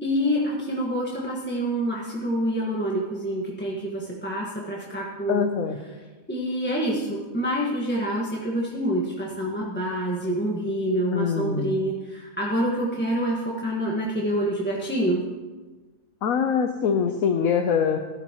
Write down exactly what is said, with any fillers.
E aqui no rosto eu passei um ácido hialurônicozinho que tem que você passa pra ficar com Aham. e é isso. Mas no geral eu sempre gostei muito de passar uma base, um rímel, uma Hum. sombrinha. Agora o que eu quero é focar na naquele olho de gatinho. Ah, sim, sim. Aham.